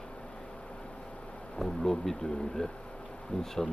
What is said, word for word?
O lobi de öyle. İnsanlar